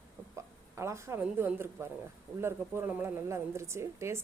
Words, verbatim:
அழகாக வெந்து வந்திருக்கு பாருங்கள். உள்ளே இருக்க பூரணமெல்லாம் நல்லா வெந்துருச்சு. டேஸ்ட்